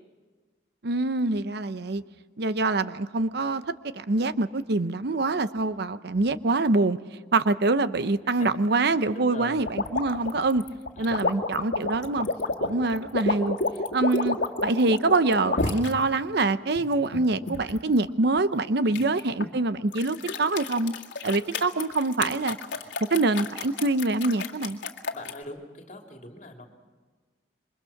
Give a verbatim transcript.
Ừm, thì ra là vậy. Do do là bạn không có thích cái cảm giác mà cứ chìm đắm quá là sâu vào cảm giác quá là buồn, hoặc là, kiểu là, bị tăng động quá, kiểu, vui quá thì bạn cũng, ơ, hông có ưng, cho nên là bạn chọn cái kiểu đó, đúng hông? Cũng, ơ, rất là hay luôn. Ừm, vậy thì có bao giờ bạn lo lắng là cái gu âm nhạc của bạn, cái nhạc mới của bạn nó bị giới hạn khi mà bạn chỉ lướt TikTok hay không? Tại vì TikTok cũng không phải là một cái nền tảng chuyên về âm nhạc á bạn. Bạn nói đúng, TikTok thì đúng là nó